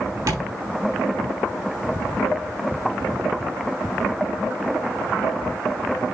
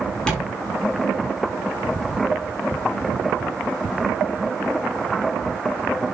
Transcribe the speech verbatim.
(no speech)